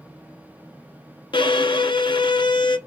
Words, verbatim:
(no speech)